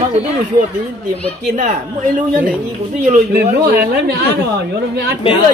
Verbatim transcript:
我跟你说，得得我接纳，没留下来，我这一路有。没有，俺那边俺说，有的没俺。